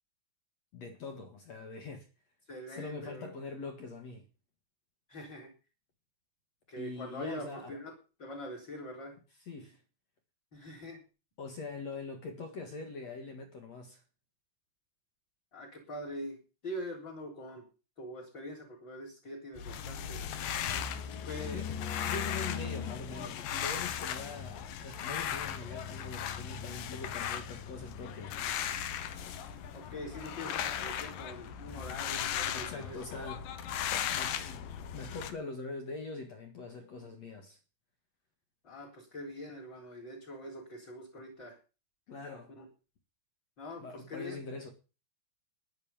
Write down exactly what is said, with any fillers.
De todo, o sea, de... Solo me Excelente, falta bro. poner bloques a mí. Que Y cuando ya, o haya sea, a- oportunidad te van a decir, ¿verdad? sí, o sea, en lo, en lo que toque hacerle, ahí le meto nomás. Ah, qué padre. Digo, hermano, con tu experiencia, porque me dices que ya tienes bastante. Pues, Tiene, tiene un año y medio más o menos. Y lo bueno es que me da, como es el primer año, ya tengo la experiencia, también tengo para hacer otras cosas, toque. ok, si no tienes esa presión por un horario, un horario, y todo Exacto, o eso. sea, me, me acoplo a los horarios de ellos y también puedo hacer cosas mías. Ah, pues qué bien, hermano. Y de hecho es lo que se busca ahorita. Claro, Mm. No, pues va- qué por eso es bien. ingreso.